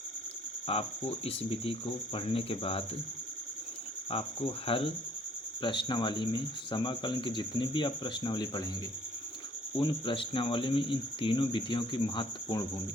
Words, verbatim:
आपको इस विधि को पढ़ने के बाद आपको हर प्रश्नावली में समाकलन के जितने भी आप प्रश्नावली पढ़ेंगे उन प्रश्नावली में इन तीनों विधियों की महत्वपूर्ण भूमिका